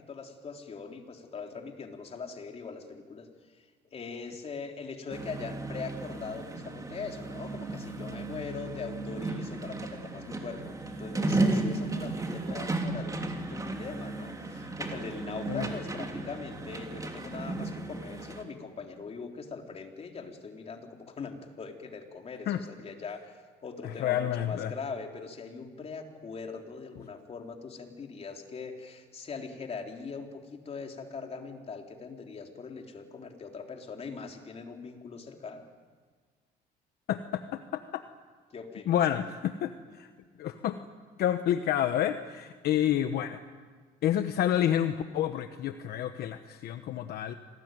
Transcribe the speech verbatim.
la situación y pues otra vez transmitiéndonos a la serie o a las películas, es eh, el hecho de que hayan preacordado justamente eso, ¿no? Como que si yo me muero, te autorizo para que te comas mi cuerpo. Entonces, sí, sí, eso también de todas maneras es un dilema, ¿no? Porque el del náufrago es prácticamente, yo no tengo nada más que comer, sino mi compañero vivo que está al frente, ya lo estoy mirando como con antojo de querer comer, eso sería ya otro tema Realmente. mucho más grave, pero si hay un preacuerdo, de alguna forma tú sentirías que se aligeraría un poquito de esa carga mental que tendrías por el hecho de comerte a otra persona, y más si tienen un vínculo cercano. ¿Qué opinas? Bueno, complicado, ¿eh? Y bueno, eso quizás lo aligera un poco porque yo creo que la acción como tal